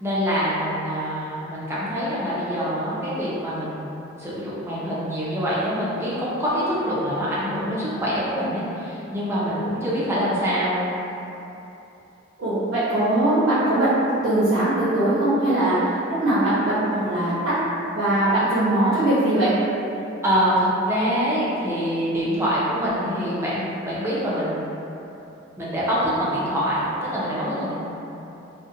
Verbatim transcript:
Nên là mình, à, mình cảm thấy rằng là bây giờ á, cái việc mà mình sử dụng màn hình nhiều như vậy á, mình ý cũng có ý thức được là nó ảnh hưởng đến sức khỏe của mình ấy, nhưng mà mình cũng chưa biết phải làm sao. Ồ, vậy có bạn có bật từ sáng tới tối không? Hay là lúc nào bạn bật hoặc là tắt và bạn dùng nó cho việc gì vậy? Ờ, thật ra ấy, thì điện thoại của mình thì bạn bạn biết là mình mình để báo thức bằng điện thoại, tức là mình để báo thức bằng điện